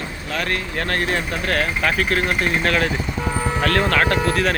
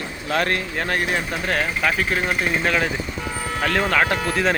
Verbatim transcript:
Lorry ಏನಾಗಿದೆ ಅಂತಂದರೆ traffic ring ಅಂತ ಹಿಂದೆಗಡೆ ಇದೆ, ಅಲ್ಲಿ ಒಂದು ಆಟೋಕ್ಕೆ ಗುದ್ದಿದ್ದಾನೆ.